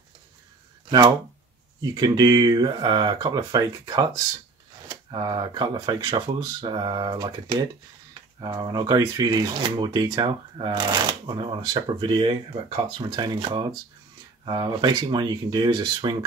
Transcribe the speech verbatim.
Now you can do a couple of fake cuts, uh, a couple of fake shuffles uh, like I did, uh, and I'll go through these in more detail uh, on, a, on a separate video about cuts and retaining cards. Uh, a basic one you can do is a swing